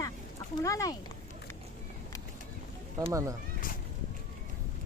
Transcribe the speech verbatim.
Akong nanay. Tama na.